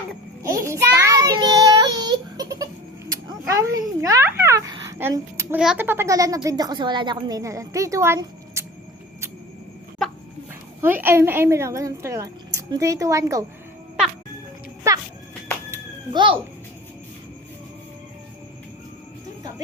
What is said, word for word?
Um, wala natin patagalan na video kasi wala na akong nila. three, two, one. Pak! Hoy, eme, eme lang. Ganun tayo. three, two, one, go. Pak! Pak! Go!